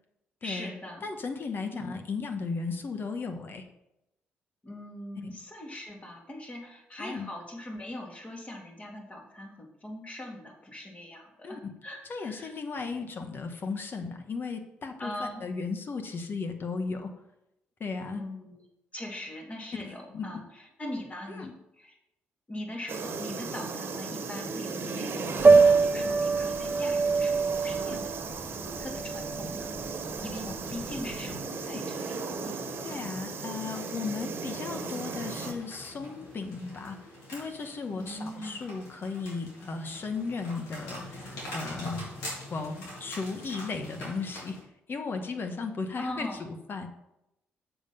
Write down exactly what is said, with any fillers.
对，是的。但整体来讲呢，营养的元素都有诶。嗯，哎。算是吧，但是还嗯。好，就是没有说像人家的早餐很丰盛的，不是那样的。嗯，这也是另外一种的丰盛啊，因为大部分的啊。元素其实也都有，对啊。嗯，确实，那是有，啊。那你呢？你嗯。你的时候你的早餐呢，一般会有一些呃，就是说比如说在假日的时候是有什么独特的传统呢？因为你毕竟是生活在这里。对啊，呃，我们比较多的是松饼吧，因为这是我少嗯。数可以，呃，胜任的，呃，well，厨艺类的东西，因为我基本上不太会煮哦。饭。